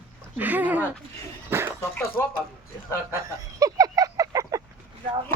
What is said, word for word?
Swap na swap.